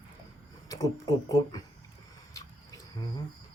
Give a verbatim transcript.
กรุบกรุบกรุบ